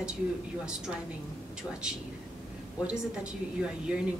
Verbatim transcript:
that you, you are striving to achieve? What is it that you, you are yearning